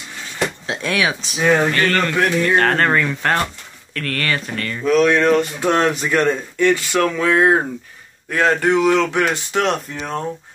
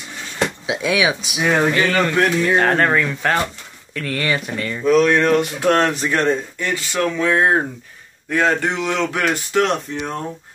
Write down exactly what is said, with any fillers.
The ants. Yeah, they're getting up in here. I never even found any ants in here. Well, you know, sometimes they gotta itch somewhere and they gotta do a little bit of stuff, you know.